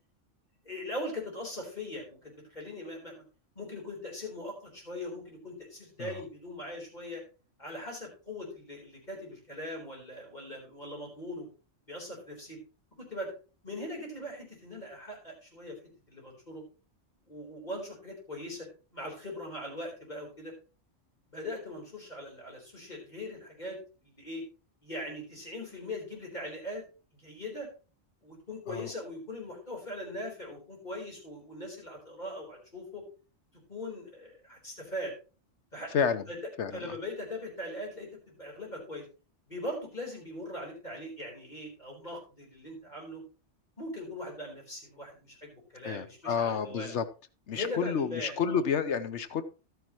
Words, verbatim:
الاول كانت بتاثر فيا وكانت بتخليني ما ما ممكن يكون تاثير مؤقت شويه وممكن يكون تاثير دايم آه. بيدوم معايا شويه على حسب قوه اللي, اللي كاتب الكلام ولا ولا ولا مضمونه بيأثر في نفسيتي. فكنت بقى من هنا جت لي بقى حته ان انا احقق شويه في حته اللي بنشره وانشر حاجات كويسه مع الخبره مع الوقت بقى وكده. بدات ما انشرش على على السوشيال غير الحاجات اللي ايه يعني تسعين في المية تجيب لي تعليقات جيده وتكون كويسه آه. ويكون المحتوى فعلا نافع ويكون كويس والناس اللي هتقراه او هتشوفه تكون هتستفاد. فعلا فعلا فلما بقيت اتابع التعليقات لقيتها بتبقى اغلبها كويس. برضك لازم بيمر عليك تعليق يعني ايه او نقد للي انت عامله، ممكن يكون واحد بقى نفسي، واحد مش عاجبه الكلام، مش اه بالظبط، مش كله مش كله بي... يعني مش كل